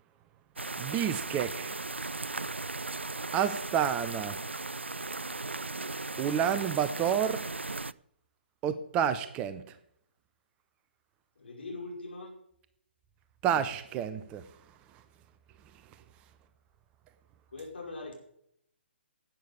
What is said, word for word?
Bishkek, Astana, Ulaanbaatar o Tashkent? Ridi l'ultima. Tashkent. Questa me la ricordo.